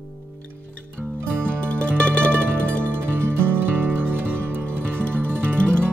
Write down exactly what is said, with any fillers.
(no speech)